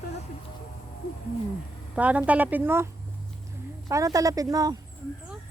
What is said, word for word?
Hmm. Paano talapin mo? Paano talapin mo?